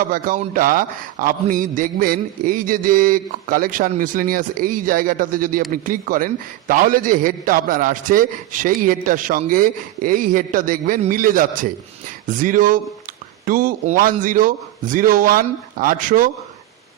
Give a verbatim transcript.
অ্যাকাউন্টটা আপনি দেখবেন এই যে যে কালেকশন মিসলেনিয়াস এই জায়গাটাতে যদি আপনি ক্লিক করেন তাহলে যে হেডটা আপনার আসছে সেই হেডটার সঙ্গে এই হেডটা দেখবেন মিলে যাচ্ছে zero two one zero zero one আটশো